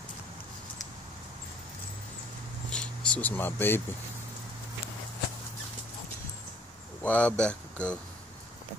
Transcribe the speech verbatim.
This was my baby a while back ago.